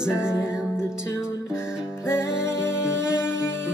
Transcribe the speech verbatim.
And the tune plays.